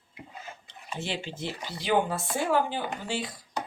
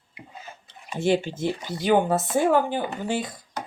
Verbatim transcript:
Є підйомна сила в них.